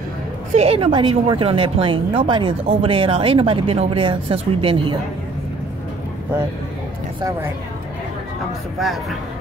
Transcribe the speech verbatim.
See, ain't nobody even working on that plane. Nobody is over there at all. Ain't nobody been over there since we've been here. But that's all right. I'm a survivor.